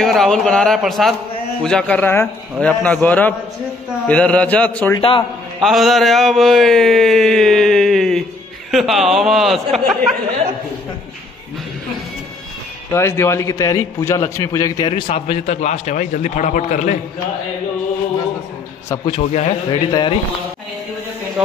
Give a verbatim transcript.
राहुल बना रहा है प्रसाद, पूजा कर रहा है। और अपना गौरव, इधर रजत सोल्टा, उधर अब तो इस दिवाली की तैयारी, पूजा, लक्ष्मी पूजा की तैयारी सात बजे तक लास्ट है भाई, जल्दी फटाफट कर ले। सब कुछ हो गया है, रेडी तैयारी।